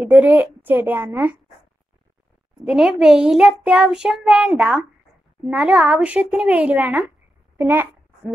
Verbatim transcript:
ഇതൊരു ചെടിയാണ്. ഇതിന് വെയിൽ അത്യാവശ്യം വേണ്ട, എന്നാലും ആവശ്യത്തിന് വെയിൽ വേണം. പിന്നെ